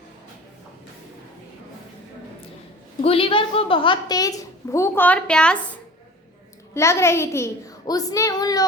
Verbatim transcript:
Gulliver को बहुत तेज भूख और प्यास लग रही थी। उसने उन लोगों